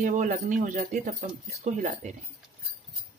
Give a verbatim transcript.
ये वो लगनी हो जाती है तब हम इसको हिलाते रहें।